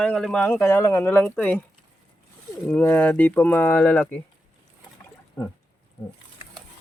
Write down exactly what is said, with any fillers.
Ang alimango, kaya lang ano lang to eh. Uh, di pa malalaki. Hmm. Hmm.